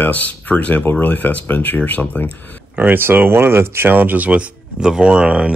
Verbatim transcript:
for example, really fast benchy or something. All right, so one of the challenges with the Voron